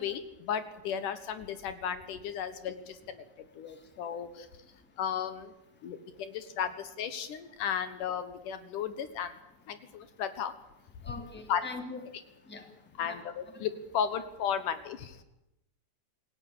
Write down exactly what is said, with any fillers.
way, but there are some disadvantages as well, which is connected to it. So um, we can just wrap the session and uh, we can upload this. And thank you so much, Pratha, Okay, thank you. participating. Yeah, yeah. And uh, Have a look forward for Monday.